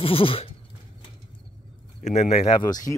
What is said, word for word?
And then they'd have those heat